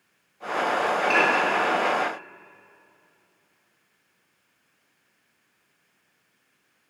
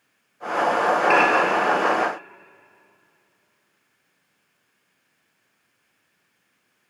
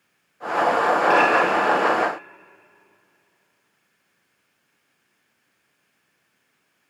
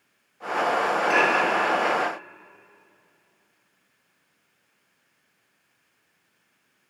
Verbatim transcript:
(no speech)